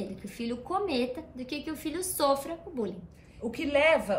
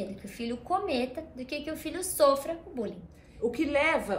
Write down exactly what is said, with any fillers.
Que o filho cometa do que que o filho sofra o bullying. O que leva